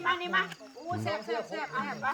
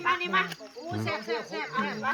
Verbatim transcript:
ตั้งนี่มาอู้แซ่บแซ่บแซ่บแซ่บ